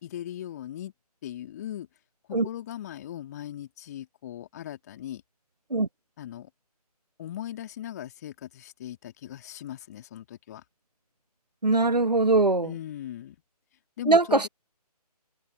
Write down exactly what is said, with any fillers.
入れるようにっていううん。心構えを毎日こう新たに、うん。あの、思い出しながら生活していた気がしますね、その時は。なるほうど。ーん。でもなんか、ちょうど